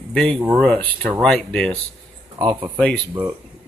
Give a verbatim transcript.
big rush to write this off of Facebook